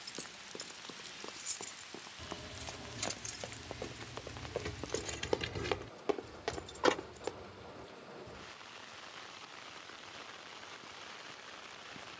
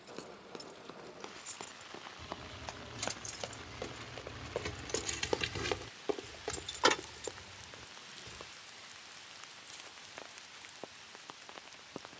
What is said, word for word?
(no speech)